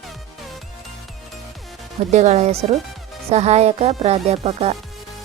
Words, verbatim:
ಹುದ್ದೆಗಳ ಹೆಸರು ಸಹಾಯಕ ಪ್ರಾಧ್ಯಾಪಕ,